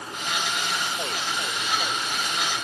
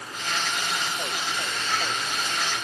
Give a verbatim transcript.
(no speech)